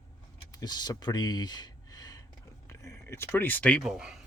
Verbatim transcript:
It's a pretty, it's pretty stable.